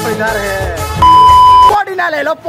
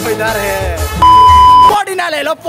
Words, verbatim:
इधर है, बॉडी ना ले लो।